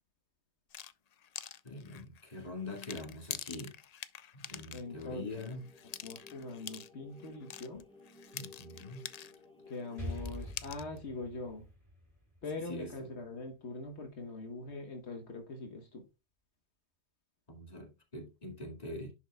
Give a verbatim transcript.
Che ronda che l'ha messa chi? In teoria mostrando pinturito mm-hmm. Quedamos, ah, sigo yo, pero sí, me sí, cancelaron el turno porque no dibujé, entonces creo que sigues tú. Vamos a ver, porque intenté